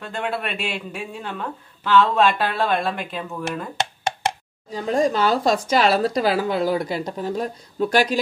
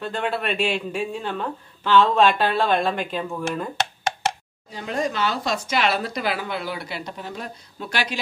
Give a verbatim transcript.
അപ്പോൾ ഇതിവിടെ റെഡി ആയിട്ടുണ്ട്. ഇനി നമ്മൾ മാവ് വാട്ടാനുള്ള വെള്ളം വെക്കാൻ പോവുകയാണ്. നമ്മൾ മാവ് ഫസ്റ്റ് അളന്നിട്ട് വേണം വെള്ളം എടുക്കാൻ. അപ്പോൾ നമ്മൾ മുക്കാൽ കിലോ